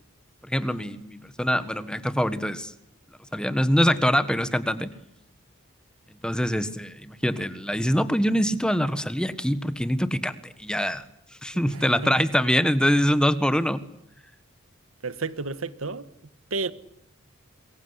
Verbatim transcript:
Por ejemplo, mi, mi persona, bueno, mi actor favorito es la Rosalía. No es, no es actora, pero es cantante. Entonces, este, imagínate, la dices, no, pues yo necesito a la Rosalía aquí porque necesito que cante. Y ya te la traes también, entonces es un dos por uno. Perfecto, perfecto. Pero